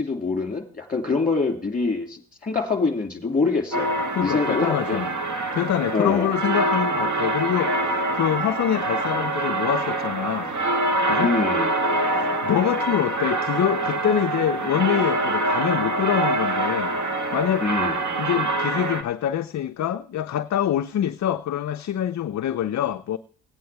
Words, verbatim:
도 모르는 약간 그런 걸 미리 생각하고 있는지도 모르겠어요. 이 생각은 대단하죠. 대단해. 어. 그런 걸 생각하는 것 같아요. 그리고 그 화성에 갈 사람들을 모았었잖아. 음. 너 같으면 어때? 그거 그때는 이제 원웨이였거든. 가면 못 돌아오는 건데. 만약 음. 이제 기술이 발달했으니까 야 갔다가 올 순 있어. 그러나 시간이 좀 오래 걸려. 뭐